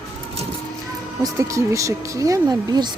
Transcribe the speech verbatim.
Ось такі вішаки, набір з